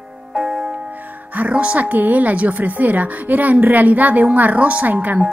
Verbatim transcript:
A rosa que ela lle ofrecera era en realidade unha rosa encantada.